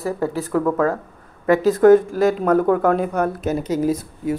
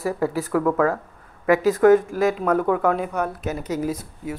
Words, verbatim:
practice কৰিব পাৰা practice কৰিলে তোমালোকৰ কাৰণে ভাল কেনেকৈ ইংলিছ ইউজ